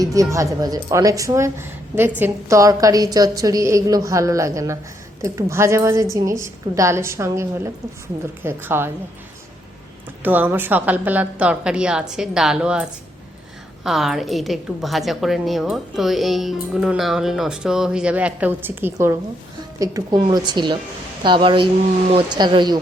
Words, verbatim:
দিয়ে ভাজা ভাজা। অনেক সময় দেখছেন তরকারি চচ্চড়ি এইগুলো ভালো লাগে না, তো একটু ভাজা ভাজা জিনিস একটু ডালের সঙ্গে হলে খুব সুন্দর খেয়ে খাওয়া যায়। তো আমার সকালবেলার তরকারি আছে, ডালও আছে, আর এইটা একটু ভাজা করে নেব। তো এইগুলো না হলে নষ্ট হয়ে যাবে। একটা উচ্ছে কী করব, তো একটু কুমড়ো ছিল, তো আবার ওই মোচার ওই